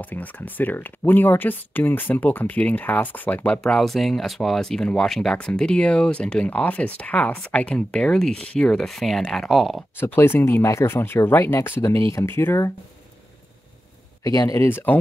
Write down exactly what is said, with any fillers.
things considered. When you are just doing simple computing tasks like web browsing, as well as even watching back some videos and doing office tasks, I can barely hear the fan at all. So placing the microphone here right next to the mini computer, again, it is only